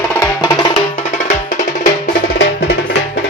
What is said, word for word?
(no speech)